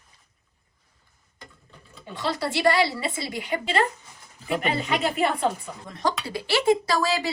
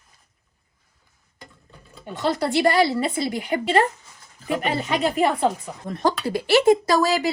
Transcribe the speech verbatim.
الخلطه دي بقى للناس اللي بيحب كده تبقى الحاجه فيها صلصه. ونحط بقيه التوابل